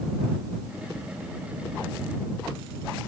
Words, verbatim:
(no speech)